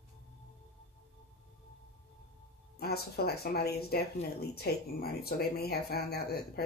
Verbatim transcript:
I also feel like somebody is definitely taking money. So they may have found out that the person